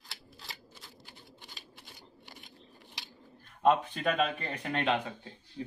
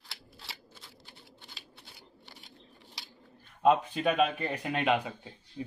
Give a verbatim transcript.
आप सीधा डाल के ऐसे नहीं डाल सकते।